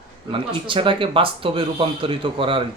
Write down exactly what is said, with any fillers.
মানে ইচ্ছাটাকে বাস্তবে রূপান্তরিত করার